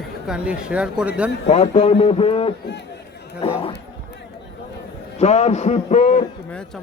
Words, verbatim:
Kindly share করে দেন। Match